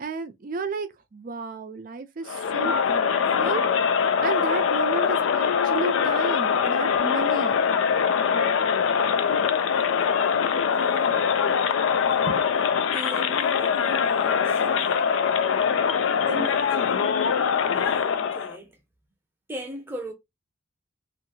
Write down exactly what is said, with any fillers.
and you're like, wow, life is so beautiful, and that moment is actually time, not money. Yeah, and imagine you get ten crore